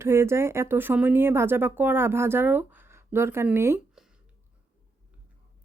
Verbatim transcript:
হয়ে যায়। এত সময় নিয়ে ভাজা বা কড়া ভাজারও দরকার নেই।